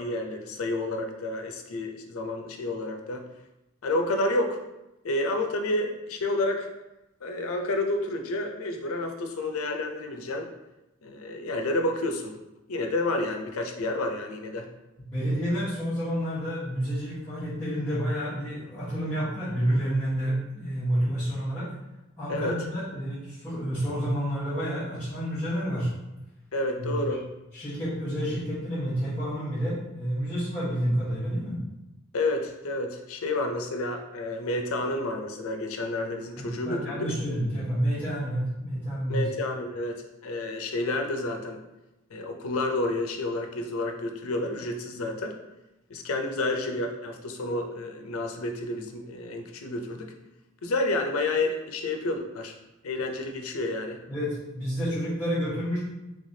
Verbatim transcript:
Yerleri sayı olarak da eski zaman şey olarak da hani o kadar yok. E, ama tabii şey olarak e, Ankara'da oturunca mecburen hafta sonu değerlendirebileceğin e, yerlere bakıyorsun. Yine de var yani birkaç bir yer var yani yine de. Belediyeler son zamanlarda müzecilik faaliyetlerinde bayağı bir atılım yaptılar birbirlerinden de e, motivasyon olarak. Ankara'da evet. e, son, son zamanlarda bayağı açılan müzeler var. Evet doğru. Şirket, özel şirketlerin de T B A'nın bile e, müzesi var bildiğim kadarıyla değil mi? Evet, evet. Şey var mesela, e, M T A'nın var mesela. Geçenlerde bizim çocuğu götürdük. Ben de söyledim T B A, M T A'nın. M T A'nın, evet. E, şeyler de zaten, e, okullar da oraya şey olarak, gezi olarak götürüyorlar. Ücretsiz zaten. Biz kendimiz ayrıca bir hafta sonu e, münasebetiyle bizim e, en küçüğü götürdük. Güzel yani, bayağı şey yapıyorlar. Eğlenceli geçiyor yani. Evet, biz de çocukları götürmüş.